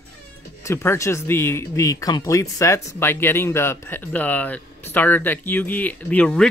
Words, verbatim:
to purchase the the complete sets by getting the the starter deck Yugi, the original.